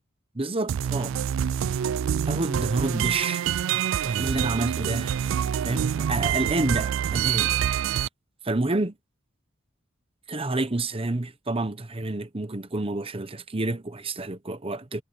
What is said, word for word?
بالظبط اه. هاخد هاخد دش. ايه اللي انا عملته ده؟ فاهم؟ آه، قلقان بقى قلقان. فالمهم قلت لها عليكم السلام، طبعا متفهم انك ممكن تكون الموضوع شغل تفكيرك وهيستهلك وقتك